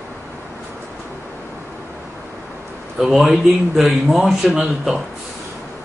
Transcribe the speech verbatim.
Avoiding the emotional thoughts.